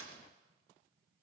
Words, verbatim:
(no speech)